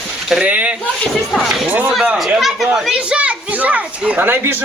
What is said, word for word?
три. Всі сюди. Біжать, біжать. Та найбільше